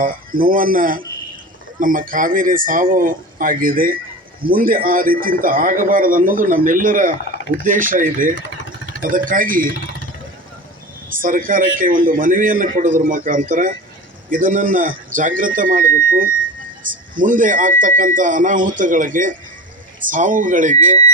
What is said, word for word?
ನೋವನ್ನು ನಮ್ಮ ಕಾವೇರಿ ಸಾವು ಆಗಿದೆ. ಮುಂದೆ ಆ ರೀತಿಯಿಂದ ಆಗಬಾರದು ಅನ್ನೋದು ನಮ್ಮೆಲ್ಲರ ಉದ್ದೇಶ ಇದೆ. ಅದಕ್ಕಾಗಿ ಸರ್ಕಾರಕ್ಕೆ ಒಂದು ಮನವಿಯನ್ನು ಕೊಡೋದ್ರ ಮುಖಾಂತರ ಇದನ್ನು ಜಾಗೃತ ಮಾಡಬೇಕು. ಮುಂದೆ ಆಗ್ತಕ್ಕಂಥ ಅನಾಹುತಗಳಿಗೆ, ಸಾವುಗಳಿಗೆ